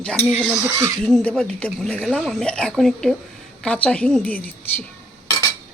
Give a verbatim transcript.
যে আমি এর মধ্যে একটু হিং দেবো, দিতে ভুলে গেলাম। আমি এখন একটু কাঁচা হিং দিয়ে দিচ্ছি।